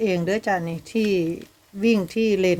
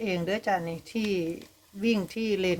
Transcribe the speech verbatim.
เองเด้อจ้ะนี่ที่วิ่งที่เลน